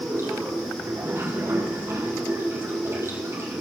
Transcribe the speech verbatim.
(no speech)